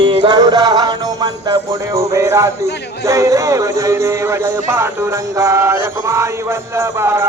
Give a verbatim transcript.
गरुडा हनुमंत पुढे उभे राहती. जय देव जय देव जय पांडुरंगा रखमाई वल्लभा.